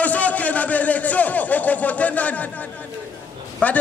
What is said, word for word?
Sókè na élection, on vote nani.